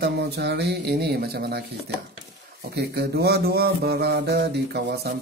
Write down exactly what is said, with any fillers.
Kita mau cari ini macam mana kita. Oke, kedua-dua berada di kawasan